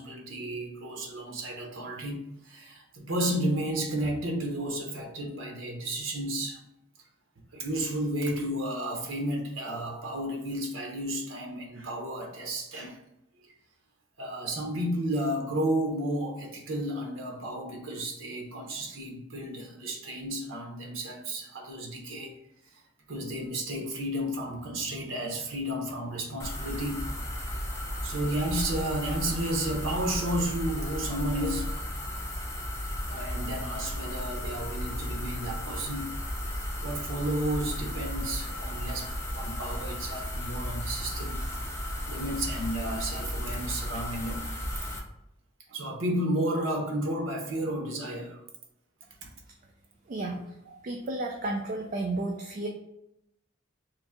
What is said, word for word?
responsibility grows alongside authority. The person remains connected to those affected by their decisions. A useful way to uh, frame it: uh, power reveals values, time and power tests them. Uh, some people uh, grow more ethical under power because they consciously build restraints around themselves. Others decay because they mistake freedom from constraint as freedom from responsibility. So the answer, the answer is uh, power shows you who someone is, uh, and then asks whether they are willing to remain that person. What follows depends on less on power itself, more on the system, limits, and uh, self-awareness surrounding them. So are people more uh, controlled by fear or desire? Yeah, people are controlled by both fear